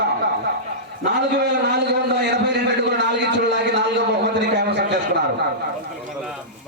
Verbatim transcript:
నాలుగు వేల నాలుగు వందల ఎనభై రెండు నాలుగు ఇంచుల లాగి నాలుగో బహుమతిని కైవసం చేసుకున్నారు.